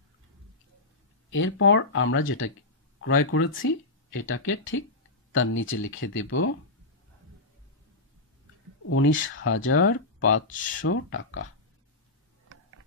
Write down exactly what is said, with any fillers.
এরপর আমরা যেটা ক্রয় করেছি এটাকে ঠিক তার নিচে লিখে দেব উনিশ হাজার পাঁচশো টাকা।